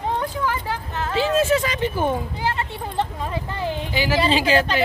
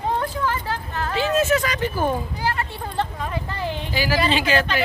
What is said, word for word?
Oo, oh, syuhada ka. Yun yung sasabi ko. Kaya ka tinulak nga kita eh. Eh, natin yung geto eh.